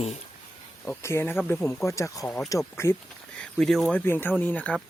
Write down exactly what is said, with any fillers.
โอเคนะครับเดี๋ยวผมก็จะขอจบคลิปวิดีโอไว้เพียงเท่านี้นะครับ